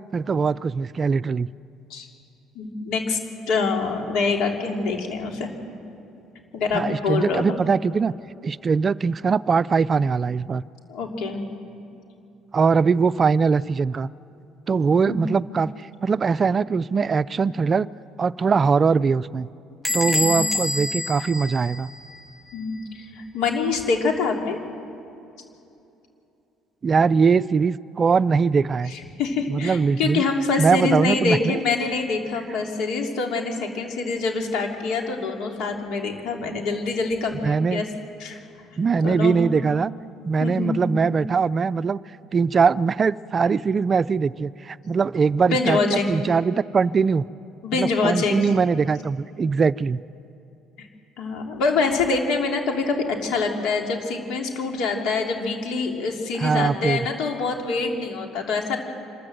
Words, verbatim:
फिर तो बहुत कुछ मिस किया लिटरली। नेक्स्ट देगा कि देख लें उसे अगर आप हाँ बोल स्ट्रेंजर रहे अभी हो पता है क्योंकि ना स्ट्रेंजर थिंग्स का ना पार्ट फाइव आने वाला है इस बार, तो। ओके। और अभी वो फाइनल है सीजन का। तो वो मतलब काफी मतलब ऐसा है ना कि उसमें एक्शन थ्रिलर और थोड़ा हॉरर भी है उसमें, तो वो आपको देख के काफी मजा आएगा। मनीष देखा था आपने? यार ये सीरीज कौन नहीं देखा है, मतलब क्योंकि लिटरली हम फर्स्ट मैं सीरीज बताऊँ ना नहीं तो देखे, मैंने मैंने नहीं देखा फर्स्ट सीरीज, तो मैंने सेकंड सीरीज जब स्टार्ट किया तो दोनों साथ में देखा, मैंने जल्दी जल्दी कंप्लीट मैंने किया मैंने दोनों। भी नहीं देखा था। मैंने मतलब मैं बैठा और मैं मतलब तीन चार मैं सारी सीरीज में ऐसे ही देखी है, मतलब एक बार बिंज स्टार्ट किया वॉचिंग, तीन चार दिन तक कंटिन्यू, बिंज मतलब वॉचिंग। कंटिन्यू मैंने देखा है कंप्लीट एग्जैक्टली। हाँ, पर वैसे देखने में ना कभी कभी अच्छा लगता है जब सीक्वेंस टूट जाता है, जब वीकली सीरीज हाँ आते हैं फिर ना तो बहुत वेट नहीं होता, तो ऐसा